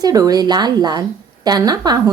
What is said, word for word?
डोळे लाल लाल. त्यांना पाहून